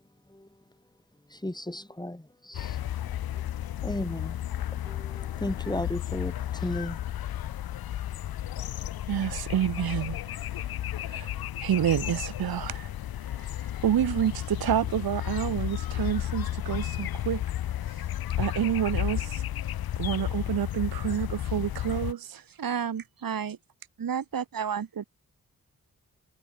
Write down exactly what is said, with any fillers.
Jesus Christ. Amen. Thank you, Abby, for it to me. Yes, amen. Amen, Isabel. Well, we've reached the top of our hour. This time seems to go so quick. Uh, anyone else want to open up in prayer before we close? Um, hi. Not that I wanted